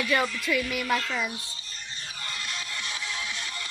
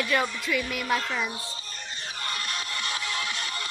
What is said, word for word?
A joke between me and my friends.